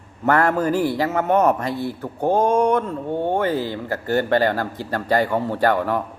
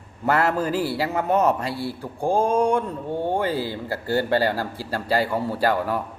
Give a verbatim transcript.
มามือนี่ยังมามอบให้อีกทุกคนโอ้ยมันก็เกินไปแล้วน้ำจิตน้ำใจของหมู่เจ้าเนาะ